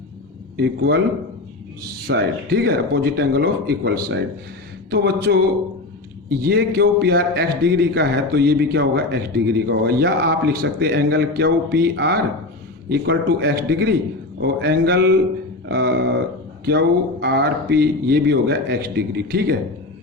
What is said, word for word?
Equal side, ठीक है, opposite angle of equal side. तो बच्चों ये Q P R x degree का है तो ये भी क्या होगा, एक्स डिग्री का होगा। या आप लिख सकते हैं angle Q P R equal to x degree और एंगल क्यू आर पी ये भी होगा एक्स डिग्री, ठीक है।